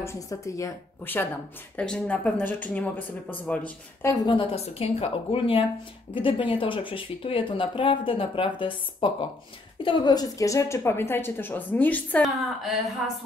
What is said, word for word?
już niestety je posiadam, także na pewne rzeczy nie mogę sobie pozwolić. Tak wygląda ta sukienka ogólnie. Gdyby nie to, że prześwituje, to naprawdę, naprawdę spoko. I to by były wszystkie rzeczy. Pamiętajcie też o zniżce. Hasło